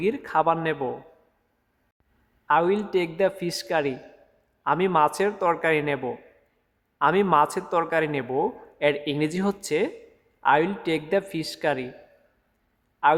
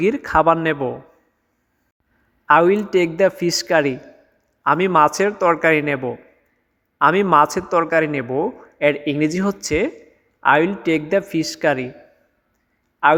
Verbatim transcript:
মুরগির খাবার নেব। I will take the fish curry. আমি মাছের তরকারি নেব। আমি মাছের তরকারি নেব এর ইংরেজি হচ্ছে I will take the fish curry.